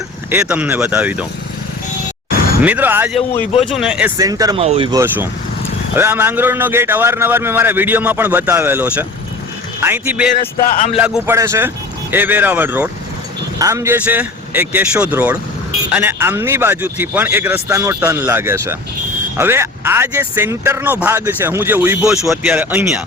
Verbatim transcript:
એ તમને બતાવી દઉં. મિત્રો આજે હું ઊભો છું ને એ સેન્ટરમાં ઊભો છું. હવે આ માંગરોળનો ગેટ અવારનવાર મેં મારા વિડીયોમાં પણ બતાવેલો છે. અહીંથી બે રસ્તા આમ લાગુ પડે છે, એ વેરાવળ રોડ, આમ જે છે એ કેશોદ રોડ, અને આમની બાજુથી પણ એક રસ્તાનો ટર્ન લાગે છે. હવે આ જે સેન્ટરનો ભાગ છે, હું જે ઊભો છું અત્યારે અહીંયા,